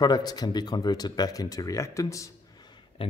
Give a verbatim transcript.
product can be converted back into reactants, and